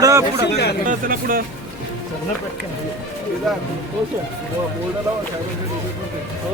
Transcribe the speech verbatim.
चला पुढं